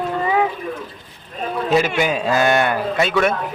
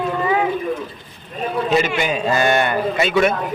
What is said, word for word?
எடுப்பேன். கை கொடு.